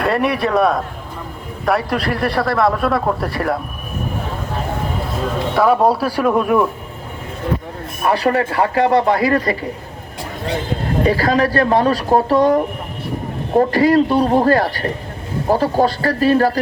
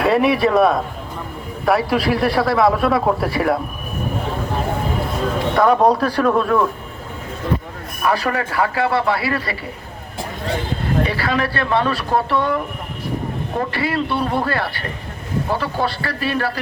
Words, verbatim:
ফেনী জেলা দায়িত্বশীলদের সাথে আমি আলোচনা করতেছিলাম। তারা বলতেছিল, হুজুর আসলে ঢাকা বা বাহিরে থেকে এখানে যে মানুষ কত কঠিন দুর্ভোগে আছে, কত কষ্টের দিন রাতে